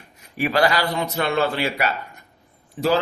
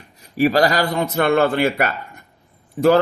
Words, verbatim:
ఈ పదహారు సంవత్సరాల్లో అతని యొక్క దూర